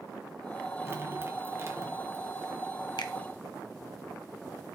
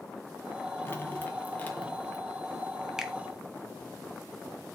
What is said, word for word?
(no speech)